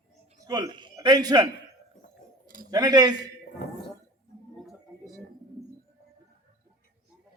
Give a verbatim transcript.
School, attention. Then it is